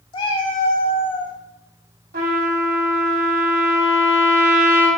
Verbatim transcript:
(no speech)